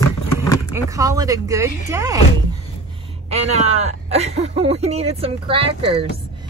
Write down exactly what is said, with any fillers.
and call it a good day. And uh, we needed some crackers.